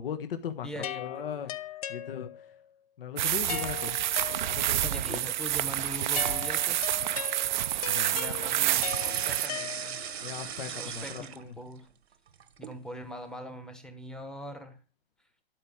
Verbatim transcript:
Gue gitu tuh makanya. Iya, oh, gitu. Nah lu sendiri gimana tuh? Aku zaman dulu gue kuliah tuh yang ospekan ya ospek ospek dikumpul dikumpuliin malam-malam sama senior.